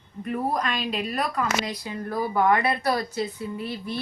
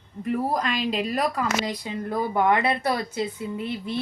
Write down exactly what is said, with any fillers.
Blue and yellow కాంబినేషన్లో బార్డర్తో వచ్చేసింది.